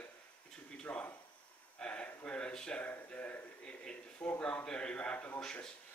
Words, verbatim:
it will be dry. Uh, whereas uh, the, in the foreground there you have the rushes.